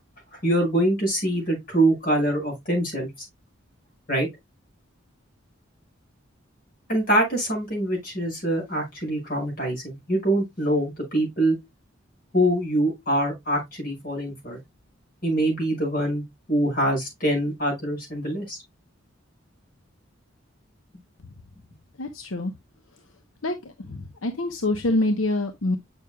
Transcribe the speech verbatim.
you're going to see the true color of themselves, right? And that is something which is uh, actually traumatizing. You don't know the people who you are actually falling for. He may be the one who has ten others in the list. That's true. Like, I think social media